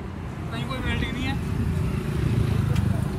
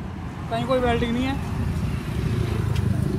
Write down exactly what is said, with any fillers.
कहीं कोई वेल्डिंग नहीं है।